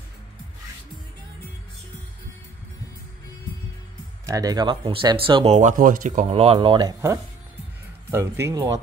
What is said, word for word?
Đây để các bác cùng xem sơ bộ qua thôi, chứ còn lo là lo đẹp hết, từ tiếng loa